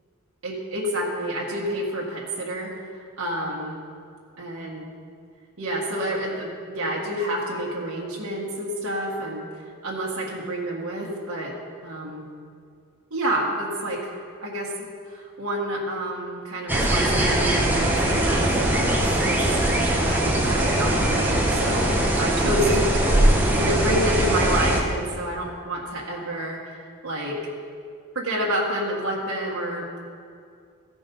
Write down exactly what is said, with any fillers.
E exactly, I do pay for a pet sitter, um, and yeah, so I at the yeah, I do have to make arrangements and stuff, and unless I can bring them with, but, um, yeah, it's like, I guess one, um, kind of responsibility I do have for them is to look out for them, so I've chosen to bring them in my life, and so I don't want to ever, like, forget about them, neglect them, or